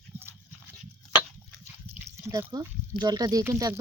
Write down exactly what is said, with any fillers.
দেখো জলটা দিয়ে কিন্তু একদম